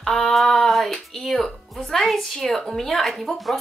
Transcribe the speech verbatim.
А, и вы знаете, у меня от него просто